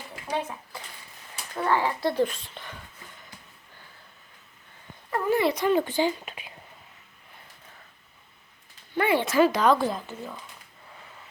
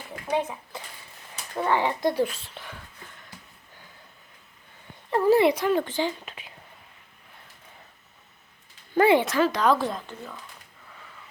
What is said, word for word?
Neyse. Bu da ayakta dursun. Ya bunlar yatağım da güzel mi duruyor? Bunlar yatağım daha güzel duruyor.